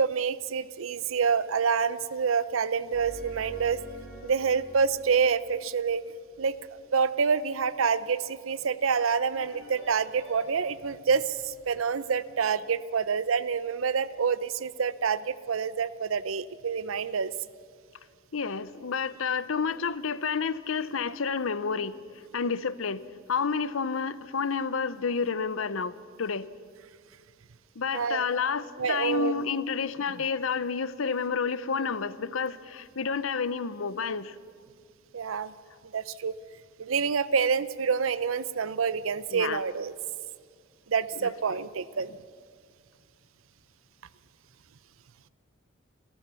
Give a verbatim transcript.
makes it easier. Alarms, uh, calendars, reminders, they help us stay effectively. Like whatever we have targets, if we set an alarm and with the target whatever, it will just pronounce that target for us and remember that oh this is the target for us that for the day. It will remind us. Yes, but uh, too much of dependence kills natural memory and discipline. How many phone, phone numbers do you remember now, today? But uh, I, last I time only in traditional days, all we used to remember only phone numbers because we don't have any mobiles. yeah, that's true. Leaving our parents, we don't know anyone's number. We can say Yeah, nowadays. That's a that's right. point taken.